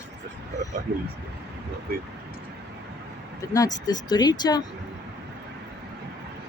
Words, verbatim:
п'ятнадцяте сторіччя.